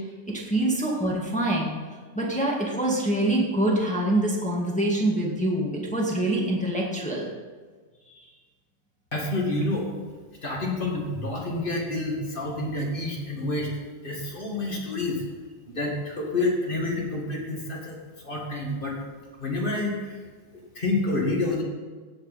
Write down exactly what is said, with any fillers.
It feels so horrifying. But yeah, it was really good having this conversation with you. It was really intellectual. Absolutely, you know, starting from the North India till South India, East and West, there's so many stories that we're unable to complete in such a short time. But whenever I think or read about the